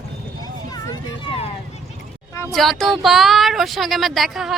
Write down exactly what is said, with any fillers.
যতবার ওর সঙ্গে আমার দেখা হয়